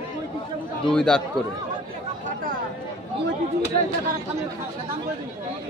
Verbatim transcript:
দুই দাঁত করে।